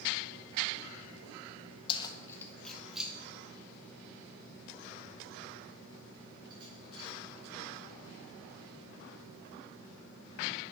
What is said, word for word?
(no speech)